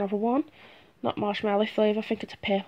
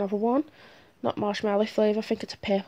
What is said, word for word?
Another one, not marshmallow flavour, I think it's a purple